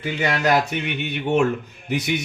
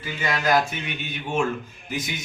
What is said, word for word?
Till the end achieve his goal. This is